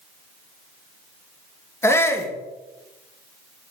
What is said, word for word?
Hey!